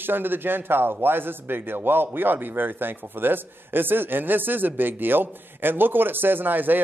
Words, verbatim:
unto the Gentiles. Why is this a big deal? Well, we ought to be very thankful for this. This is, and this is a big deal. And look what it says in Isaiah